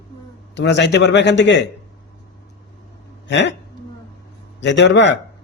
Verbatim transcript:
তোমরা যাইতে পারবা এখান থেকে? হ্যাঁ, যাইতে পারবা?